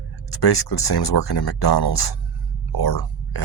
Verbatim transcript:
It's basically the same as working at McDonald's or